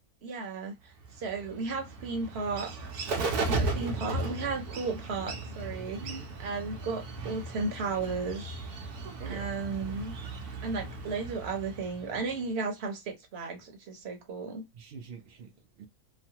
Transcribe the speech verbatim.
Yeah, so we have theme park, theme park, we have thought park, sorry, and we've got Alton Towers, um, and like loads of other things. I know you guys have Six Flags, which is so cool.